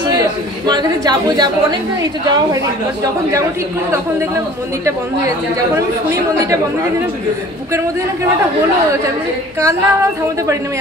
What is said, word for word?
মায়ের কাছে যাবো যাবো অনেকটা এই তো যাওয়া হয়নি, যখন যাবো ঠিক করে তখন দেখলাম মন্দিরটা বন্ধ হয়ে যাচ্ছে। যখন আমি শুনি মন্দিরটা বন্ধ হয়ে গেছিলাম বুকের মধ্যে যেন কেন একটা হলো, কান্না থামাতে পারি না।